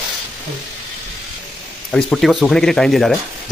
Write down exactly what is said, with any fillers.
अब इस पुट्टी को सूखने के लिए टाइम दिया जा रहा है।